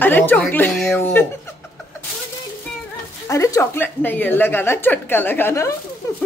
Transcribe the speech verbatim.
अरे चॉकलेट नहीं है वो। अरे चॉकलेट नहीं है, लगाना, चटका लगाना।